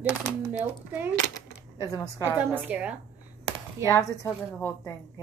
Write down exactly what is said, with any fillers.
this milk thing. It's a mascara. It's a mascara. Yeah. You have to tell them the whole thing. Yeah.